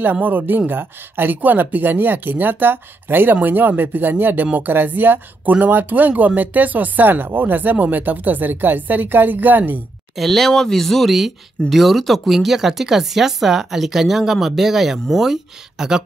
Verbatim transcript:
Raila Amolo Odinga alikuwa anapigania Kenyatta, Raila mwenyewe amepigania demokrasia. Kuna watu wengi wameteswa sana. Wao unasema umetafuta serikali. Serikali gani? Elewa vizuri, ndio Ruto kuingia katika siasa alikanyanga mabega ya Moi,